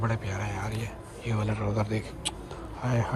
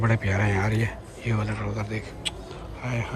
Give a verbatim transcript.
बड़ा प्यारा है यार ये ये वाला रोज़ा देख। हाय